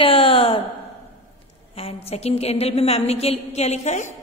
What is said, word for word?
And second candle में ma'am ने क्या लिखा है?